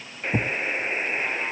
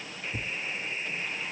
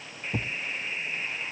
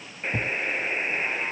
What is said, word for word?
(no speech)